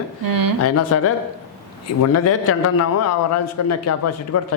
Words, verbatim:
అయినా సరే ఉన్నదే తింటున్నాము, ఆ వరాయించుకునే కెపాసిటీ కూడా